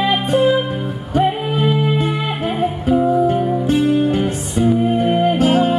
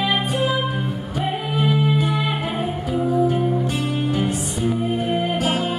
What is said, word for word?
(no speech)